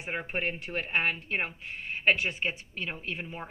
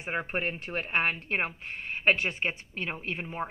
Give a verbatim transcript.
that are put into it, and you know, it just gets, you know, even more